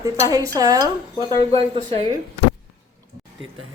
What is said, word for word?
Tita Hazel, what are you going to say? Tita